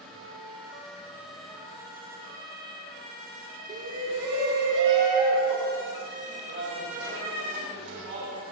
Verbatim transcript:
(no speech)